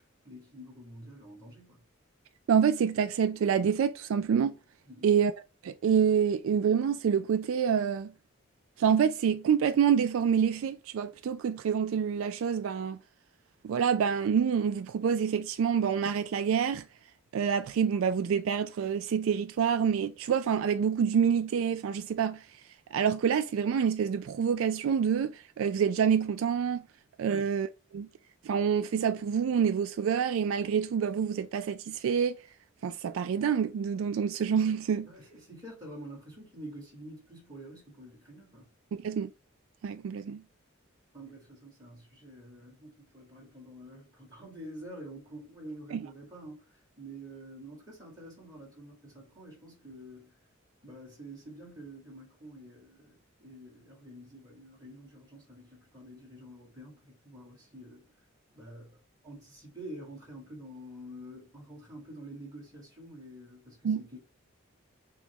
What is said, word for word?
Bah, en fait, c'est que tu acceptes la défaite, tout simplement. Et, euh, et, et vraiment, c'est le côté... euh, Enfin, en fait, c'est complètement déformer les faits, tu vois. Plutôt que de présenter le- la chose, ben, voilà, ben, nous, on vous propose effectivement, ben, on arrête la guerre. Euh, après, bon, bah, vous devez perdre euh, ces territoires, mais tu vois, enfin, avec beaucoup d'humilité, enfin, je sais pas. Alors que là, c'est vraiment une espèce de provocation de euh, vous êtes jamais content, Ouais. euh, enfin, on fait ça pour vous, on est vos sauveurs, et malgré tout, bah, vous, vous n'êtes pas satisfait. Enfin, ça paraît dingue de- d'entendre ce genre de... Ouais, c'est c'est clair, t'as vraiment l'impression qu'ils négocient limite plus pour les Russes que pour les Ukrainiens, quoi. Complètement. Ouais, complètement. Enfin bref, de toute façon, c'est un sujet euh, dont on pourrait parler pendant, euh, pendant des heures et on ne le réglerait pas, hein. Mais, euh, mais en tout cas, c'est intéressant de voir la tournure que ça prend et je pense que bah, c'est c'est bien que, que Macron ait, euh, ait organisé bah, une réunion d'urgence avec la plupart des dirigeants européens pour pouvoir aussi euh, bah, anticiper et rentrer un peu dans, euh, rentrer un peu dans les négociations et, euh, parce que c'est